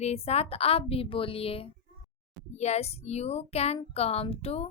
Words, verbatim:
मेरे साथ आप भी बोलिए। Yes you can come to